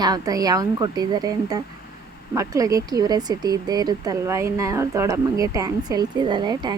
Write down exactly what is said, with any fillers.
ಯಾವ ತ ಯಾವಂಗೆ ಕೊಟ್ಟಿದ್ದಾರೆ ಅಂತ ಮಕ್ಕಳಿಗೆ ಕ್ಯೂರಿಯಾಸಿಟಿ ಇದ್ದೇ ಇರುತ್ತಲ್ವ. ಇನ್ನು ಅವ್ರ ದೊಡ್ಡಮ್ಮಂಗೆ ಟ್ಯಾಂಕ್ಸ್ ಹೇಳ್ತಿದ್ದಾಳೆ. ಟ್ಯಾಂಕ್ಸ್